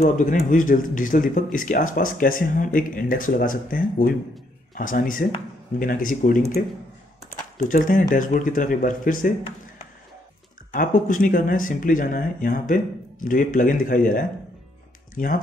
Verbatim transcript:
तो आप देख रहे हैं हुई डिजिटल दीपक, इसके आसपास कैसे हम एक इंडेक्स लगा सकते हैं, वो भी आसानी से बिना किसी कोडिंग के। तो चलते हैं डैशबोर्ड की तरफ एक बार फिर से। आपको कुछ नहीं करना है, सिंपली जाना है यहाँ पे जो ये प्लगइन दिखाई दे रहा है, यहाँ